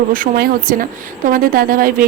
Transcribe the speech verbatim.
সময় হচ্ছে না। তোমাদের দাদাভাই